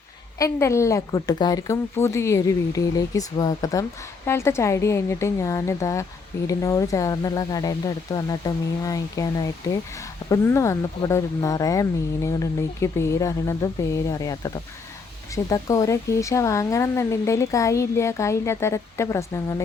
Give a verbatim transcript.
എൻ്റെ എല്ലാ കൂട്ടുകാർക്കും പുതിയൊരു വീഡിയോയിലേക്ക് സ്വാഗതം. രാവിലത്തെ ചാടി കഴിഞ്ഞിട്ട് ഞാനിതാ വീടിനോട് ചേർന്നുള്ള കടേൻ്റെ അടുത്ത് വന്നിട്ട് മീൻ വാങ്ങിക്കാനായിട്ട്. അപ്പോൾ ഇന്ന് വന്നപ്പോൾ ഇവിടെ ഒരു നിറയെ മീനുകളുണ്ട്. എനിക്ക് പേരറിയണതും പേരറിയാത്തതും. പക്ഷെ ഇതൊക്കെ ഓരോ കീശ വാങ്ങണം എന്നുണ്ട്. എൻ്റെ കയ്യിൽ കായില്ല കായില്ലാത്ത ഒരൊറ്റ പ്രശ്നം കൊണ്ട്